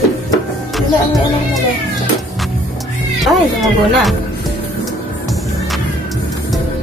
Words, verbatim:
Wala, ang ano mo na. Ay, lumago na.